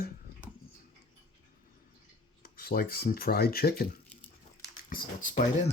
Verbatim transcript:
Looks like some fried chicken. So let's bite in.